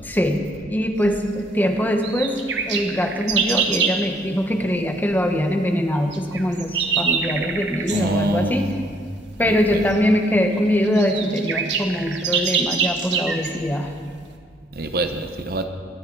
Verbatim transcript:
Sí, y pues tiempo después el gato murió y ella me dijo que creía que lo habían envenenado, pues como los familiares del niño o algo así. Pero yo también me quedé con mi duda de si tenía como un problema ya por la obesidad. Y pues, si no